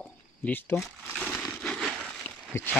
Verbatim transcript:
Listo. Echamos.